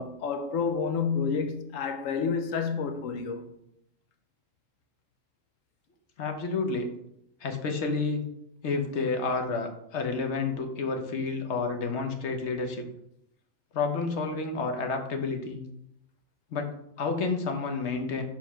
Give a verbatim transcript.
or pro bono projects add value in such portfolio? Absolutely, especially if they are uh, relevant to your field or demonstrate leadership, problem solving, or adaptability. But how can someone maintain